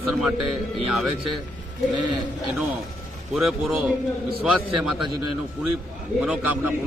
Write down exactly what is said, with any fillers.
દર્શન માટે અહીંયા આવે છે ને એનો પૂરેપૂરો વિશ્વાસ છે માતાજીનો, એનું પૂરી મનોકામના